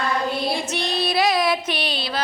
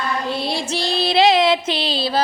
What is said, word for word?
જીરેથી